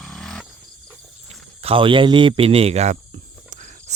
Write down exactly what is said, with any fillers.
ข้าวยายลีปีนี้ครับ